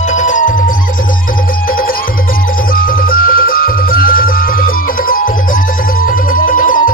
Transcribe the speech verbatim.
(no speech)